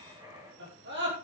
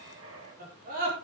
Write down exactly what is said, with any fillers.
(no speech)